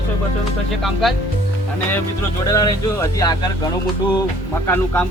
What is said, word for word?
બસો બસો નું થશે કામકાજ અને મિત્રો જોડેલા રહેજો. હજી આગળ ઘણું મોટું મકાનનું કામ